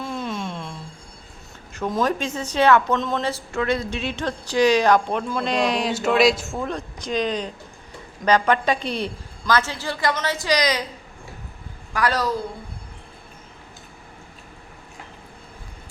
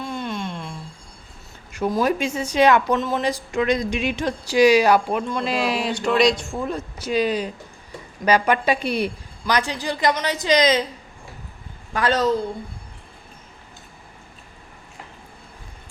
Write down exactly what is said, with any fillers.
হুম সময় পিছেছে আপন মনে স্টোরেজ ডিলিট হচ্ছে, আপন মনে স্টোরেজ ফুল হচ্ছে। ব্যাপারটা কি? মাছের ঝোল কেমন হয়েছে? ভালো।